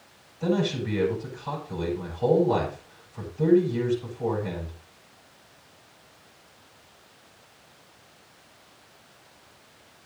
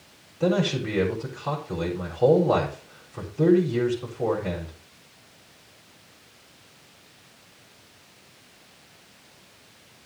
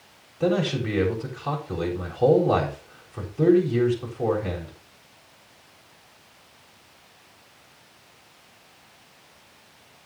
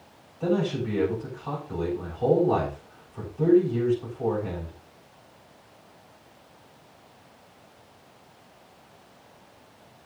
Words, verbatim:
Then I should be able to calculate my whole life for thirty years beforehand.